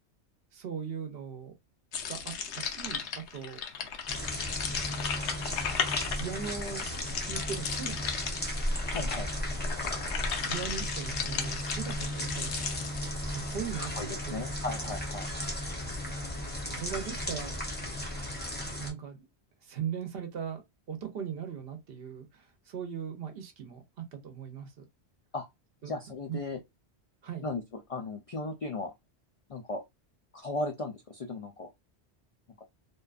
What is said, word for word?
そういうのがあったし、あとピアノを弾いてるし、はいはい、ピアニストの人に姿がすごいなってですね。はいはいはい。それができたらなんか洗練された男になるよなっていうそういう、まあ、意識もあったと思います。あ、じゃあそれで、はい、なんでしょう、あのピアノっていうのはなんか買われたんですか？それともなんかなんか